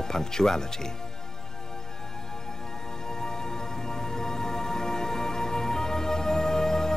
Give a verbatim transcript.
punctuality.